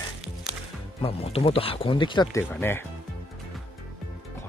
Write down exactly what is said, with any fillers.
まあもともと運んできたっていうかね、